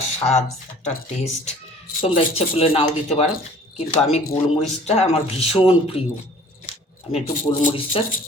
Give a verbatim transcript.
স্বাদ, একটা টেস্ট। তোমরা ইচ্ছে করলে নাও দিতে পারো, কিন্তু আমি গোলমরিচটা আমার ভীষণ প্রিয়, আমি একটু গোলমরিচটা